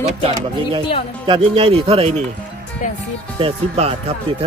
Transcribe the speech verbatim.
รสจัดแบบยังไงจัดยังไงนี่เท่าไหร่นี่แปดสิบแปดสิบบาทครับ